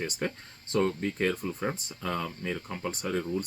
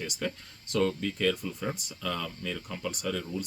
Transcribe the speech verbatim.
చేస్తే. So be careful friends, మీరు compulsory rules